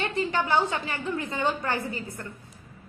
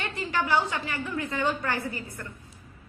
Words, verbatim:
এই তিনটা ব্লাউজ আপনি একদম রিজনেবল প্রাইসে দিয়ে দিচ্ছেন।